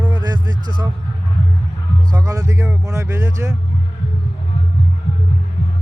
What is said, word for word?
Rest দিচ্ছে সব, সকালের দিকে মনে হয় বেজেছে।